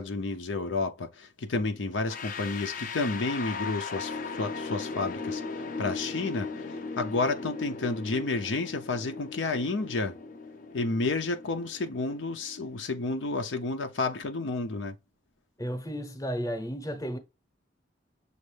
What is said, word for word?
Estados Unidos e Europa, que também tem várias companhias que também migrou suas, suas, suas fábricas para a China, agora estão tentando, de emergência, fazer com que a Índia emerja como segundo, o segundo, a segunda fábrica do mundo, né? Eu fiz isso daí. A Índia tem